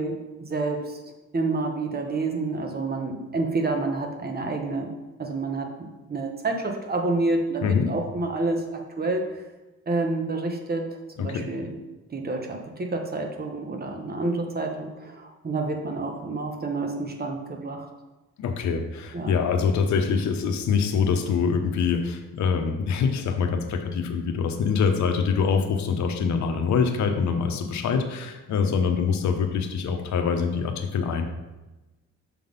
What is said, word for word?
selbst immer wieder lesen. Also, man entweder man hat eine eigene also, man hat 'ne Zeitschrift abonniert, da wird Mhm. auch immer alles aktuell, ähm, berichtet, zum Okay. Beispiel die Deutsche Apotheker-Zeitung oder 'ne andere Zeitung. Und da wird man auch immer auf den neuesten Stand gebracht. Okay. Ja. Ja, also tatsächlich ist es nicht so, dass du irgendwie, ähm, ich sage mal ganz plakativ irgendwie, du hast 'ne Internetseite, die du aufrufst und da stehen dann alle Neuigkeiten und dann weißt du Bescheid, äh, sondern du musst da wirklich dich auch teilweise in die Artikel ein